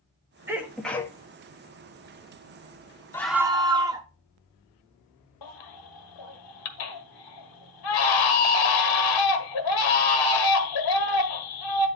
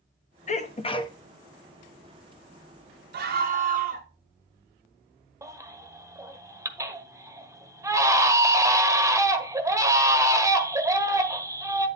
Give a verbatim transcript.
(no speech)